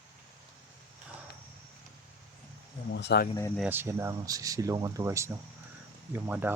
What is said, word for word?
Yung mga saging na yan, yan ang sisilungan to guys, no? Yung mga